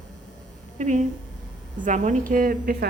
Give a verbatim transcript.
ببین زمانی که بفهم